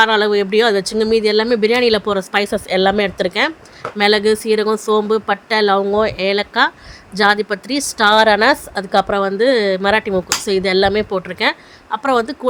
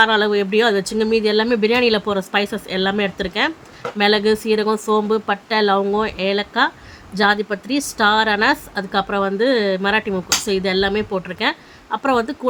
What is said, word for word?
அளவு எப்படியோ அதை வச்சுங்க. மீதி எல்லாமே பிரியாணியில் போகிற ஸ்பைசஸ் எல்லாமே எடுத்திருக்கேன். மிளகு, சீரகம், சோம்பு, பட்டை, லவங்கம், ஏலக்காய், ஜாதிபத்திரி, ஸ்டார் அனஸ், அதுக்கப்புறம் வந்து மராட்டி மூக்கு. ஸோ இது எல்லாமே போட்டிருக்கேன். அப்புறம் வந்து